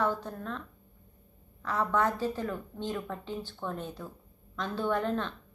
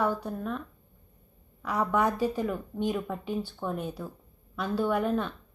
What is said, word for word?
అవుతున్న ఆ బాధ్యతలు మీరు పట్టించుకోలేదు. అందువలన